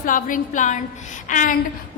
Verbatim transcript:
flowering plant, and